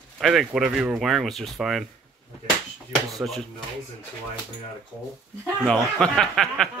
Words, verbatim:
I think whatever you were wearing was just fine. Okay, do you want to button nose until I bring out a coal? No.